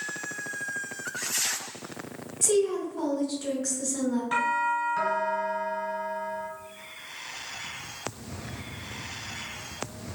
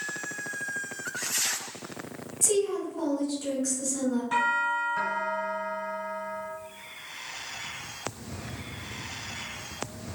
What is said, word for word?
See how the foliage drinks the sunlight.